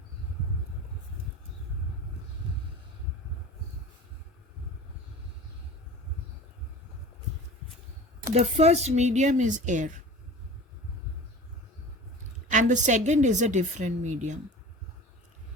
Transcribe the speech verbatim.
The first medium is air and the second is a different medium.